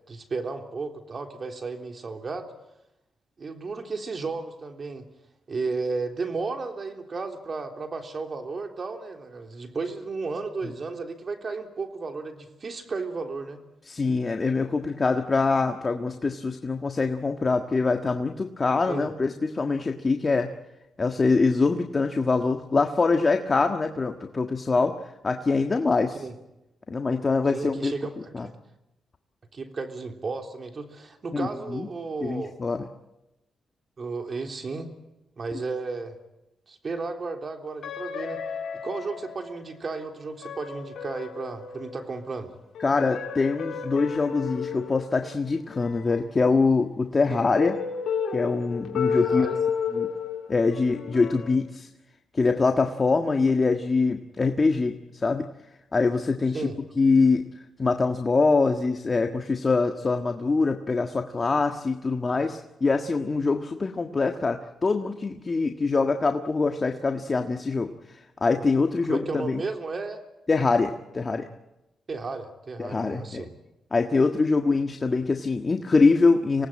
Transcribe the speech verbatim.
de esperar um pouco, tal, que vai sair meio salgado. Eu duro que esses jogos também é, demora daí no caso para baixar o valor, tal, né? Depois de um ano, dois anos ali que vai cair um pouco o valor. É difícil cair o valor, né? Sim, é, é meio complicado para algumas pessoas que não conseguem comprar, porque vai estar muito caro, né? O preço principalmente aqui que é É exorbitante o valor. Lá fora já é caro, né, para o pessoal. Aqui ainda mais. Sim. Ainda mais. Então vai Sim, ser um preço complicado. Aqui, aqui por causa dos impostos também, tudo. No caso, uhum. o, o, o, sim, mas é esperar, aguardar agora ali para ver, né? E qual jogo você pode me indicar e outro jogo que você pode me indicar aí para mim estar comprando? Cara, tem uns dois jogos que eu posso estar te indicando, velho, que é o, o Terraria, que é um, um joguinho É de, de oito bits, que ele é plataforma e ele é de R P G, sabe? Aí você tem Sim. tipo que matar uns bosses, é, construir sua, sua armadura, pegar sua classe e tudo mais. E é assim, um jogo super completo, cara. Todo mundo que, que, que joga acaba por gostar e ficar viciado nesse jogo. Aí tem outro Como jogo é que também. É o nome mesmo? É... Terraria. Terraria. Terraria. Terraria. Terraria. É. Aí tem outro jogo indie também que, assim, incrível em